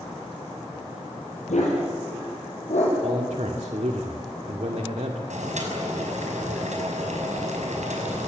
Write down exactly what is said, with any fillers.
All in turn saluted him and went ahead after him.